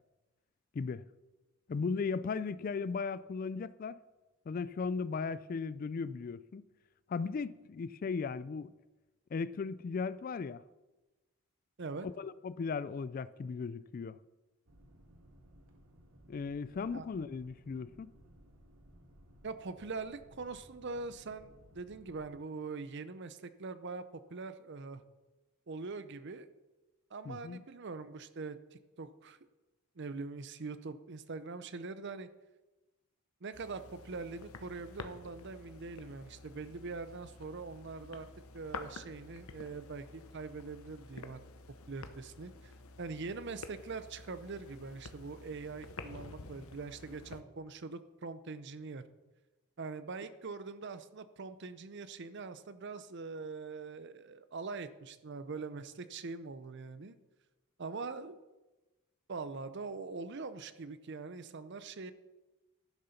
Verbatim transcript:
gibi. E bunda yapay zekayı bayağı kullanacaklar. Zaten şu anda bayağı şeyler dönüyor biliyorsun. Ha bir de şey yani bu elektronik ticaret var ya, Evet. o bana popüler olacak gibi gözüküyor. E, sen bu Ya, konuda ne düşünüyorsun? ya popülerlik konusunda sen dediğin gibi hani bu yeni meslekler baya popüler e, oluyor gibi. Hı Ama hı. hani bilmiyorum bu işte TikTok, ne bileyim YouTube, Instagram şeyleri de hani ne kadar popülerliğini koruyabilir ondan da emin değilim. Yani işte belli bir yerden sonra onlar da artık e, şeyini e, belki kaybedebilir diyeyim artık popülaritesini. Yani yeni meslekler çıkabilir gibi. Yani işte bu A I kullanmakla ilgili. Yani işte geçen konuşuyorduk prompt engineer. Yani ben ilk gördüğümde aslında prompt engineer şeyini aslında biraz e, alay etmiştim. Yani böyle meslek şeyi mi olur yani. Ama vallahi da o- oluyormuş gibi ki yani insanlar şey